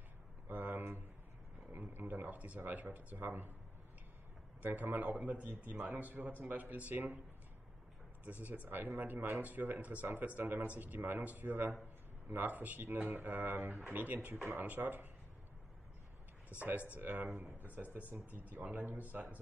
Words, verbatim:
ähm, um, um dann auch diese Reichweite zu haben. Dann kann man auch immer die, die Meinungsführer zum Beispiel sehen. Das ist jetzt allgemein die Meinungsführer. Interessant wird es dann, wenn man sich die Meinungsführer nach verschiedenen ähm, Medientypen anschaut. Das heißt, ähm, das heißt, das sind die, die Online-News-Seiten.